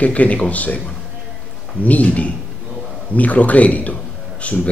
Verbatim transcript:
che, che ne conseguono? Nidi, microcredito sul